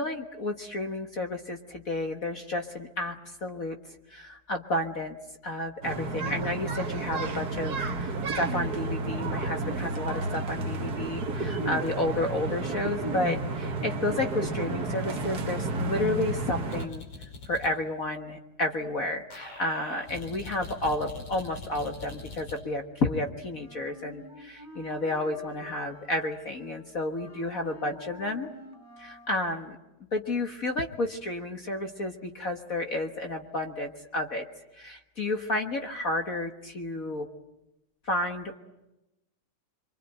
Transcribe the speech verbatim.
Like with streaming services today, there's just an absolute abundance of everything. I know you said you have a bunch of stuff on D V D. My husband has a lot of stuff on D V D, uh, the older, older shows, but it feels like with streaming services, there's literally something for everyone everywhere. Uh, and we have all of almost all of them because of we have ki- we have teenagers and you know they always want to have everything. And so we do have a bunch of them. Um, but do you feel like with streaming services, because there is an abundance of it, do you find it harder to find